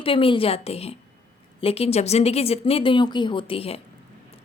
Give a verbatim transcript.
पे मिल जाते हैं, लेकिन जब ज़िंदगी जितनी दिनों की होती है